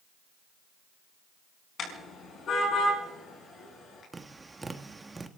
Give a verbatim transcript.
(no speech)